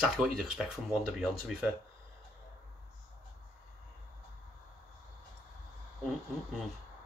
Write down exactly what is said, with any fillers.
exactly what you'd expect from Wonder Beyond, to be fair. Mm-mm-mm.